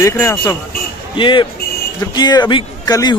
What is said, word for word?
देख रहे हैं आप सब, ये जबकि ये अभी कल ही